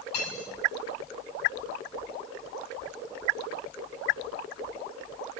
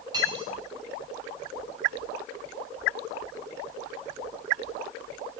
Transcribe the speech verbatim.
(no speech)